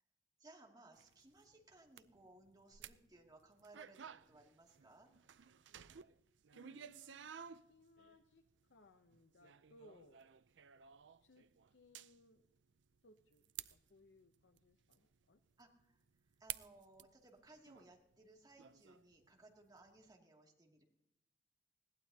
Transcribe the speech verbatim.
じゃあまあ隙間時間にこう運動するっていうのは考えられることはありますか？ Can we get sound? 隙間時間だと通勤途中とかそういう感じですかね。あ、あの例えば家事をやってる最中にかかとの上げ下げをしてみる。